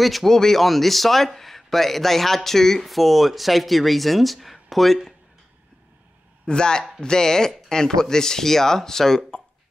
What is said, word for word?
which will be on this side, but they had to, for safety reasons, put that there and put this here. So